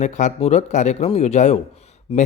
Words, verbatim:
અને ખાતમુહૂર્ત કાર્યક્રમ યોજાયો।